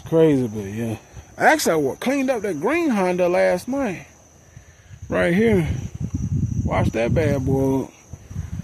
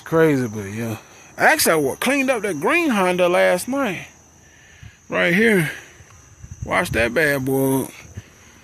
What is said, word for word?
Crazy, but yeah. Actually, I cleaned up that green Honda last night. Right here. Watch that bad boy up.